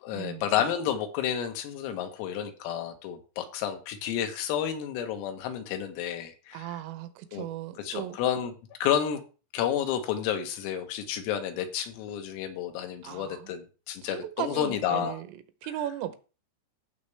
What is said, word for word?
예. 막 라면도 못 끓이는 친구들 많고 이러니까 또 막상 귀 뒤에 써 있는 대로만 하면 되는데 아 또 그쵸. 그쵸. 또 그런 그런 경우도 본 적 있으세요? 혹시 주변에 내 친구 중에 뭐 아니면 누가 아 됐든 진짜 그 친구까지 똥손이다. 될 필요는 없